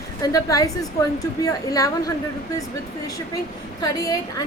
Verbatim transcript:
and the price is going to be eleven hundred rupees with free shipping, thirty-eight and